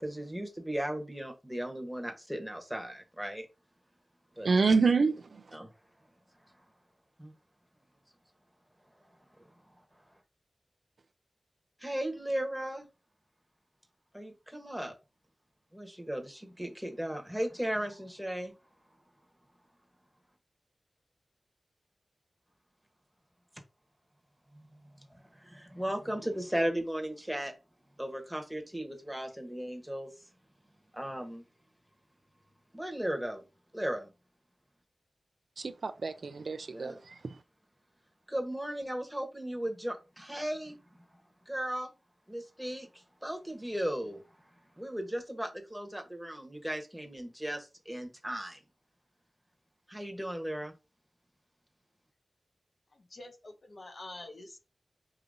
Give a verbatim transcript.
Because it used to be I would be the only one out sitting outside, right? But mm-hmm. you know. Hey, Lyra. Are you come up? Where'd she go? Did she get kicked out? Hey, Terrence and Shay. Welcome to the Saturday morning chat over coffee or tea with Roz and the Angels. Um, where'd Lyra go? Lyra. She popped back in. There she goes. Good morning. I was hoping you would join. Hey, girl, Mystique, both of you. We were just about to close out the room. You guys came in just in time. How you doing, Lyra? I just opened my eyes.